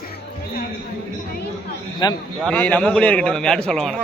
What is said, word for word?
Ma'am நமக்குள்ளே இருக்கட்டும் ma'am, யாரும் சொல்ல வேணாம்.